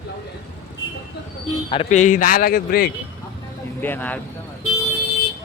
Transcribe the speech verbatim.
अरे पे ही नाही लागत ब्रेक इंडियन आर्मी